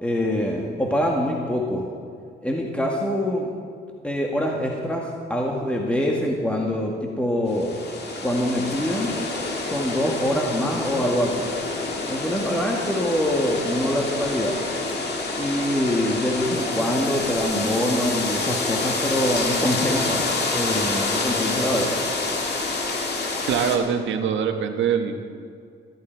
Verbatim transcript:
eh, o pagan muy poco. En mi caso, eh, horas extras hago de vez en cuando, tipo cuando me piden son dos horas más o algo así. Me suelen pagar, pero no la totalidad. Y de vez en cuando te dan bonos y esas cosas, pero no compensa, eh, no compensa la verdad. Claro, te entiendo, de repente el,